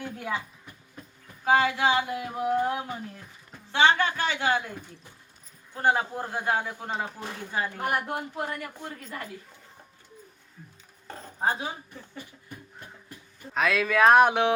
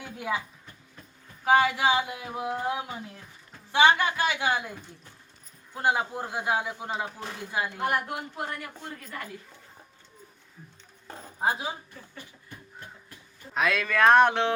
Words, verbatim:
द्या काय झालंय व म्हणे सांगा काय झालंय ती कुणाला पोरग झालं कुणाला पोरगी झाली मला दोन पोरांनी पोरगी झाली अजून आई मी आलो